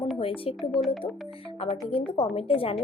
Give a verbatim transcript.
কেমন হয়েছে একটু বলো তো, আমাকে কিন্তু কমেন্টে জানিও।